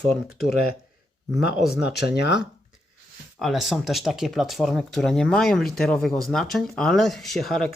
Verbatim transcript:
platform, które ma oznaczenia, ale są też takie platformy, które nie mają literowych oznaczeń, ale się charakteryzują